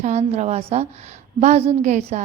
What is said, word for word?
छान रवा असा भाजून घ्यायचा आहे.